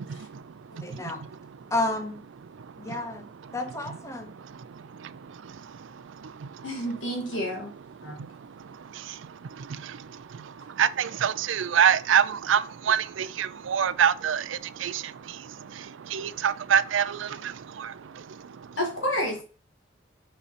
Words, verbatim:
PayPal. Um, yeah, that's awesome. Thank you. I think so too. I, I'm I'm wanting to hear more about the education piece. Can you talk about that a little bit more? Of course.